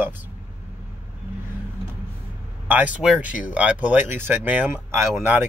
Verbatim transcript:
gloves. I swear to you, I politely said, ma'am, I will not